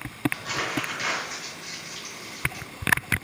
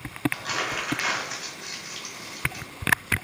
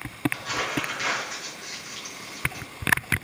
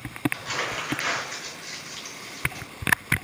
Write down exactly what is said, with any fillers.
(no speech)